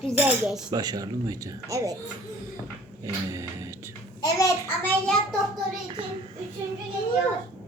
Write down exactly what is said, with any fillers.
Güzel geçti. Başarılı mıydı? Evet. Evet. Evet, ameliyat doktoru için üçüncü geliyor.